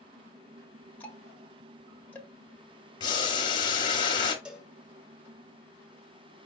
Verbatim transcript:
(no speech)